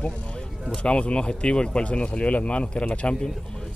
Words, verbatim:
Buscamos un objetivo el cual se nos salió de las manos, que era la Champions,